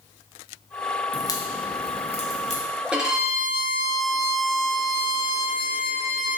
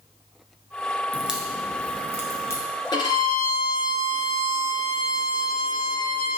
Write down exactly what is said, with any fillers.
(no speech)